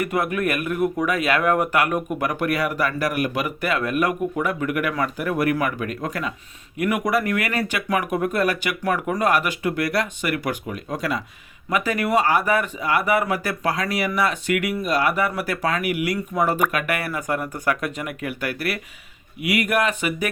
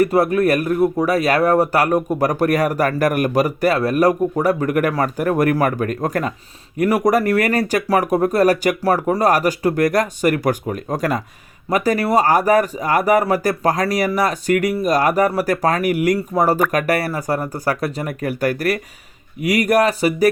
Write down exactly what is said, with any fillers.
ಖಂಡಿತವಾಗ್ಲೂ ಎಲ್ರಿಗೂ ಕೂಡ ಯಾವ್ಯಾವ ತಾಲೂಕು ಬರ ಪರಿಹಾರದ ಅಂಡರಲ್ಲಿ ಬರುತ್ತೆ ಅವೆಲ್ಲವಕ್ಕೂ ಕೂಡ ಬಿಡುಗಡೆ ಮಾಡ್ತಾರೆ, ವರಿ ಮಾಡಬೇಡಿ. ಓಕೆನಾ. ಇನ್ನೂ ಕೂಡ ನೀವೇನೇನು ಚೆಕ್ ಮಾಡ್ಕೋಬೇಕು ಎಲ್ಲ ಚೆಕ್ ಮಾಡಿಕೊಂಡು ಆದಷ್ಟು ಬೇಗ ಸರಿಪಡಿಸ್ಕೊಳ್ಳಿ. ಓಕೆನಾ. ಮತ್ತು ನೀವು ಆಧಾರ್ ಆಧಾರ್ ಮತ್ತು ಪಹಣಿಯನ್ನು ಸೀಡಿಂಗ್ ಆಧಾರ್ ಮತ್ತು ಪಹಣಿ ಲಿಂಕ್ ಮಾಡೋದು ಕಡ್ಡಾಯನ ಸರ್ ಅಂತ ಸಾಕಷ್ಟು ಜನ ಕೇಳ್ತಾ ಇದ್ರಿ. ಈಗ ಸದ್ಯಕ್ಕೆ